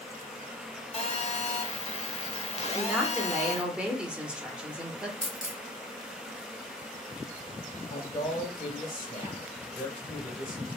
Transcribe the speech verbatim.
Do not delay and obey these instructions and click. A dull, hideous snap jerks through the distant